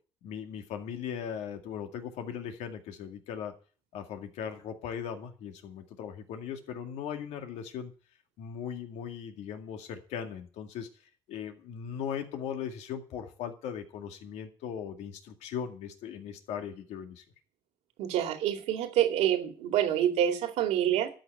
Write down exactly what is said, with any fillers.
Mi, mi familia, bueno, tengo familia lejana que se dedica a, la- a fabricar ropa de dama y en su momento trabajé con ellos, pero no hay una relación muy, muy, digamos, cercana. Entonces, eh, no he tomado la decisión por falta de conocimiento o de instrucción en, este, en esta área que quiero iniciar. Ya, y fíjate, eh, bueno, y de esa familia.